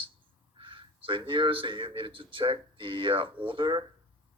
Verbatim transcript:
So in here, so you needed to check the uh, order